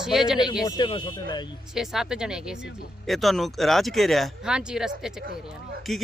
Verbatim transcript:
ਛੇ ਜਣੇ ਗਏ ਸੀ, ਛੇ ਸੱਤ ਜਣੇ ਗਏ ਸੀ ਜੀ। ਇਹ ਤੁਹਾਨੂੰ ਰਾਹ 'ਚ ਘੇਰਿਆ? ਹਾਂਜੀ, ਰਸਤੇ 'ਚ ਘੇਰਿਆ ਨੇ। ਕੀ